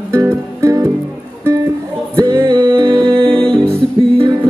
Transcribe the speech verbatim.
There used to be a